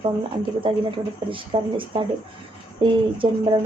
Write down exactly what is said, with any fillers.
అందుకు తగినటువంటి పరిష్కారం ఇస్తాడు. ఈ జన్మలో